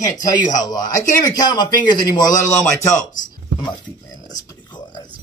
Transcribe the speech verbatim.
I can't tell you how long. I can't even count on my fingers anymore, let alone my toes. My feet, man, that's pretty cool. That's